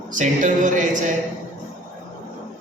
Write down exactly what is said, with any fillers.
सेंटरवर यायचं आहे.